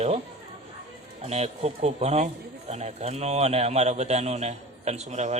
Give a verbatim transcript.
અને ખૂબ ખૂબ ભણો અને ઘરનું અને અમારા બધાનું ને કન્સ્યુમર